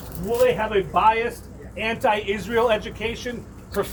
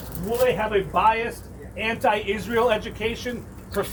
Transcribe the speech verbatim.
Will they have a biased, anti-Israel education